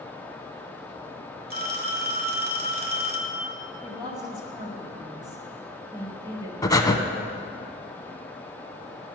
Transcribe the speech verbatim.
It lost its purple greens when it faded into the dark.